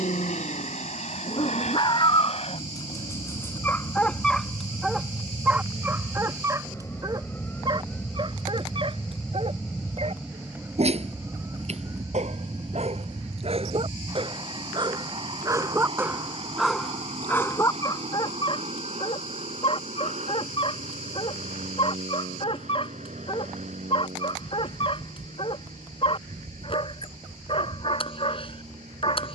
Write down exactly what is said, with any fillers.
(no speech)